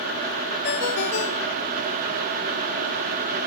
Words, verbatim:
(no speech)